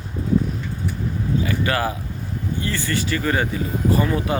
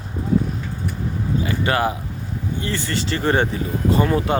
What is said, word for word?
একটা ই সৃষ্টি করে দিল, ক্ষমতা